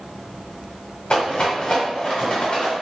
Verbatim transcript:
(no speech)